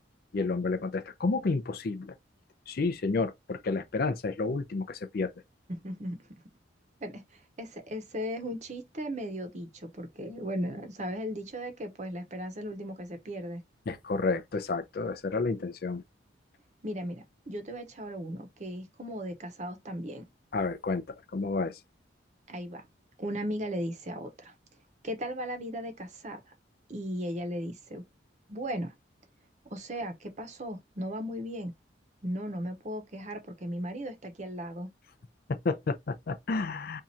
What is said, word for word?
Y el hombre le contesta, ¿cómo que imposible? Sí, señor, porque la esperanza es lo último que se pierde. Bueno, ese, ese es un chiste medio dicho, porque, bueno, sabes el dicho de que pues la esperanza es lo último que se pierde. Es correcto, exacto, esa era la intención. Mira, mira, yo te voy a echar uno que es como de casados también. A ver, cuéntame, ¿cómo va eso? Ahí va. Una amiga le dice a otra, ¿qué tal va la vida de casada? Y ella le dice, bueno, o sea, ¿qué pasó? ¿No va muy bien? No, no me puedo quejar porque mi marido está aquí al lado.